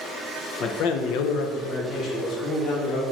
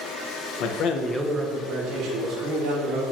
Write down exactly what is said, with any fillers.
My friend, the owner of the plantation, was coming down the road